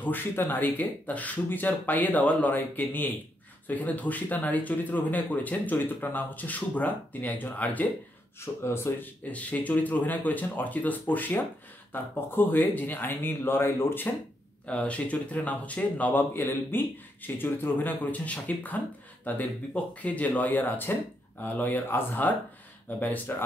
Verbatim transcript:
ধর্ষিতা নারীকে তার সুবিচার পাইয়ে দেওয়ার লড়াইকে নিয়েই। তো এখানে ধর্ষিতা নারীর চরিত্রে অভিনয় করেছেন, চরিত্রটার নাম হচ্ছে শুভ্রা, তিনি একজন আরজে। সেই চরিত্রে অভিনয় করেছেন অর্চিতা স্পর্শিয়া। তার পক্ষ হয়ে যিনি আইনি লড়াই লড়ছেন সেই চরিত্রের নাম হচ্ছে নবাব এল এল বি, সেই চরিত্রে অভিনয় করেছেন শাকিব খান। তাদের বিপক্ষে যে লয়ার আছেন, লয়ার আজহার, ব্যারিস্টার